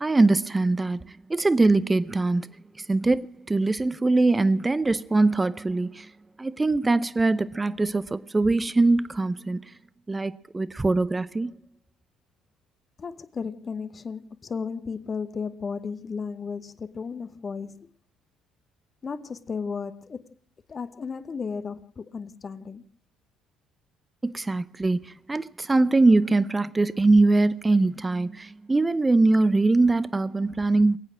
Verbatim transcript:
I understand that. It's a delicate dance, isn't it? To listen fully and then respond thoughtfully. I think that's where the practice of observation comes in, like with photography. That's a correct connection. Observing people, their body, language, the tone of voice, not just their words. It, it adds another layer of to understanding. Exactly. And it's something you can practice anywhere, anytime, even when you're reading that urban planning.